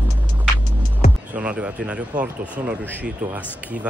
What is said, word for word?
Sono arrivato in aeroporto, sono riuscito a schivare